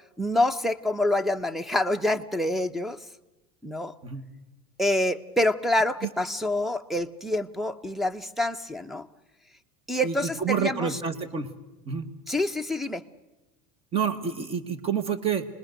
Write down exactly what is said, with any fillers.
No sé cómo lo hayan manejado ya entre ellos, ¿no? Ujú. Eh, pero claro que pasó el tiempo y la distancia, ¿no? Y ¿Y y entonces cómo teníamos reconectaste con? Ujú. Sí, sí, sí, dime. No, ¿y y y cómo fue que